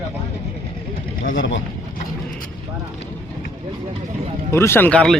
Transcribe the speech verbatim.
रुशन कारले